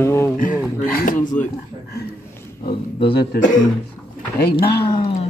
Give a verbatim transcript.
Whoa, whoa. These ones look. Oh, those are thirteen. Hey, nah.